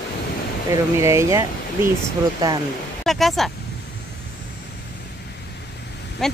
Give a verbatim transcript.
Pero mira, ella disfrutando. La casa.